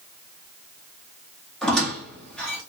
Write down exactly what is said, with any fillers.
(no speech)